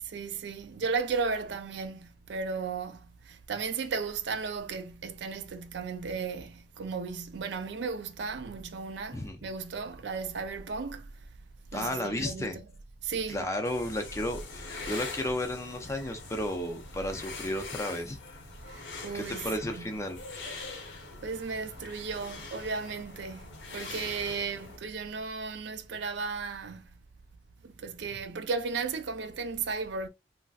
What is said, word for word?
Sí, sí, yo la quiero ver también, pero también si te gustan luego que estén estéticamente como vis... Bueno, a mí me gusta mucho una, Ujú. me gustó la de Cyberpunk, no sé Ah, ¿la si la has visto. viste? Sí, Claro, la quiero, yo la quiero ver en unos años, pero para sufrir otra vez. ¿Qué te uy, pareció el sí, final? pues me destruyó, obviamente, porque pues yo no, no esperaba, pues que, porque al final se convierte en cyborg,